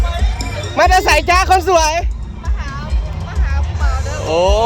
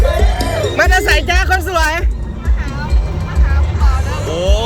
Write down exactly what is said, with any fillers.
มาแต่ใส่จ้าคนสวยมาหามาหาเปล่าเด้อโอ้